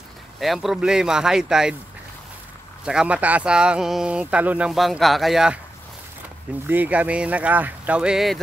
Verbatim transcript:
Eh ang problema, high tide, tsaka mataas ang talon ng bangka, kaya hindi kami nakatawid.